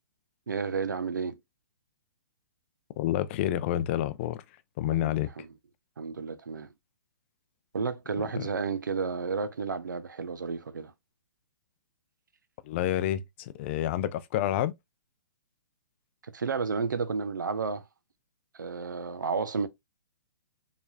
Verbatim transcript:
يا غالي عامل ايه؟ والله بخير يا اخويا، انت ايه الاخبار؟ طمني عليك. الحمد الحمد لله تمام. بقول لك الواحد والله زهقان كده، ايه رأيك نلعب لعبة حلوة ظريفة كده؟ والله يا ريت. إيه عندك افكار العاب؟ كانت في لعبة زمان كده كنا بنلعبها. آه عواصم